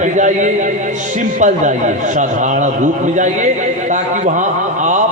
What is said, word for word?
जाइए, सिंपल जाइए, साधारण रूप में जाइए, ताकि वहां आप